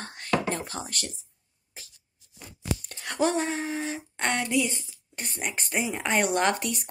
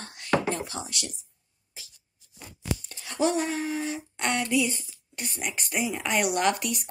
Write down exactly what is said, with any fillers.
nail polishes. Voila! Uh, these, this next thing, I love these